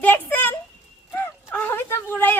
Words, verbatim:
দেখছেন আমি তো পুরাই